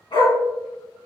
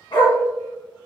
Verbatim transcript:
(no speech)